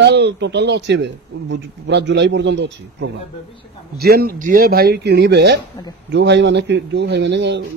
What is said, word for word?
total अच्छी पूरा जुलाई पर्यंत अच्छी प्रोग्राम जे भाई किणवे जो भाई माने जो भाई माने